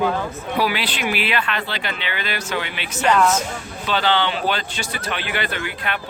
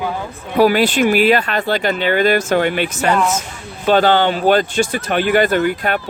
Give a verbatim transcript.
Well, mainstream media has like a narrative, so it makes sense. Yeah. But um, what just to tell you guys a recap